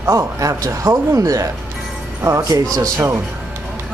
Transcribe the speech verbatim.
Oh, I have to hold it. Oh, okay, it says hold.